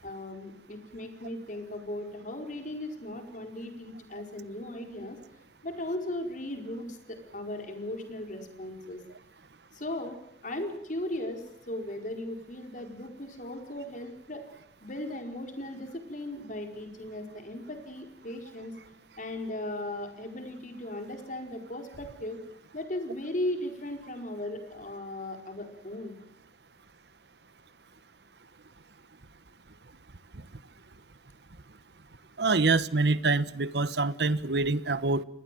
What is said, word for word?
Um, it makes me think about how reading is not only teach us a new ideas, but also reroutes the, our emotional responses. So I'm curious, so whether you feel that book is also helped build the emotional discipline by teaching us the empathy, patience, and uh, ability to understand the perspective that is very different from our uh, our own. Uh, yes, many times because sometimes reading about